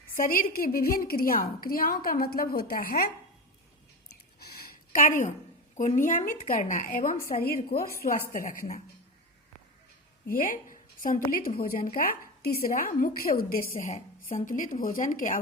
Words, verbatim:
शरीर की विभिन्न क्रियाओं क्रियाओं का मतलब होता है कार्यों को नियमित करना एवं शरीर को स्वस्थ रखना। ये संतुलित भोजन का तीसरा मुख्य उद्देश्य है। संतुलित भोजन के